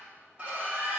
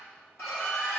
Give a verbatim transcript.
(no speech)